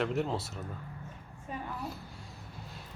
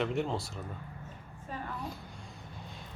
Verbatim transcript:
Yapabilir mi o sırada? Sen al.